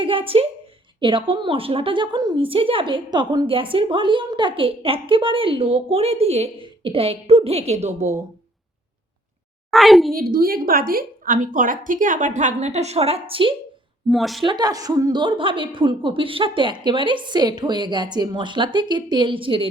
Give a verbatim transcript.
গেছে। এরকম মশলাটা যখন মিশে যাবে তখন গ্যাসের ভলিউমটাকে একেবারে লো করে দিয়ে এটা একটু ঢেকে দেবো। প্রায় মিনিট দুয়েক বাদে আমি কড়ার থেকে আবার ঢাকনাটা সরাচ্ছি। মশলাটা সুন্দরভাবে ফুলকপির সাথে একেবারে সেট হয়ে গেছে, মশলা থেকে তেল ছেড়ে